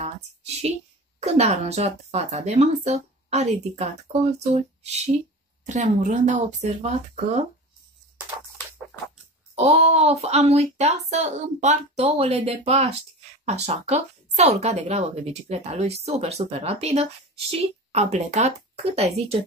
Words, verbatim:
și, când a aranjat fața de masă, a ridicat colțul și, tremurând, a observat că of, am uitat să împart ouăle de Paști. Așa că s-a urcat de grabă pe bicicleta lui super, super rapidă și a plecat, cât ai zice,